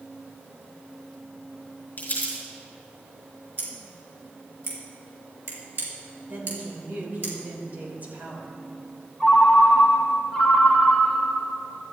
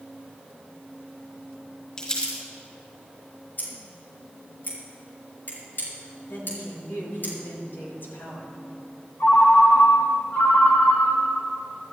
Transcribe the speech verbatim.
Then he can view David's power.